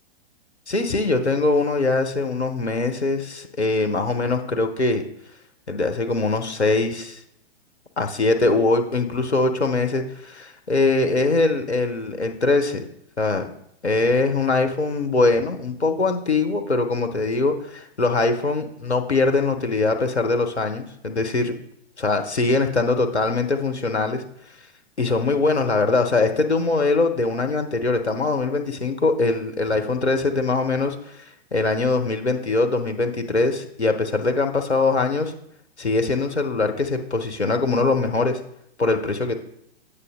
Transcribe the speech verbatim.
Sí, sí, yo tengo uno ya hace unos meses, eh, más o menos creo que desde hace como unos seis a siete u o- incluso ocho meses. Eh, es el, el, el trece. O sea, es un iPhone bueno, un poco antiguo, pero como te digo, los iPhone no pierden la utilidad a pesar de los años. Es decir, o sea, siguen estando totalmente funcionales. Y son muy buenos, la verdad. O sea, este es de un modelo de un año anterior. Estamos a dos mil veinticinco. El, el iPhone trece es de más o menos el año dos mil veintidós, dos mil veintitrés. Y a pesar de que han pasado dos años, sigue siendo un celular que se posiciona como uno de los mejores por el precio que...